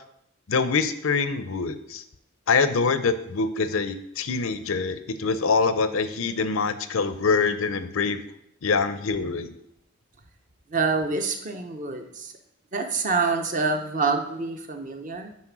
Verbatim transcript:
The Whispering Woods. I adored that book as a teenager. It was all about a hidden magical world and a brave young heroine. The Whispering Woods. That sounds uh, vaguely familiar.